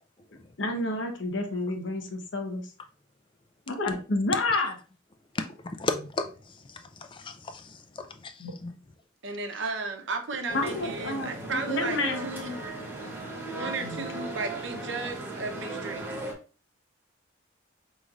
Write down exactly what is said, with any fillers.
I know I can definitely bring some sodas. I'm like, Zah! And then um, I plan on making like, probably like two, one or two like big jugs of mixed drinks.